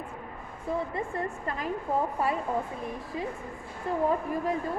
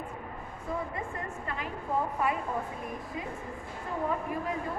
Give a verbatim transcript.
So this is time for five oscillations. So what you will do,